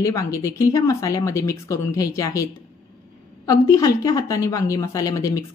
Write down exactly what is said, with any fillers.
वांगे देखील ह्या मसाल्यामध्ये मिक्स करून घ्यायचे आहेत. अगदी हलक्या हाताने वांगी मसाल्यामध्ये मिक्स